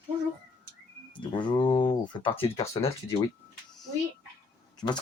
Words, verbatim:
Bonjour. Bonjour, vous faites partie du personnel, tu dis oui. Oui. Tu bosses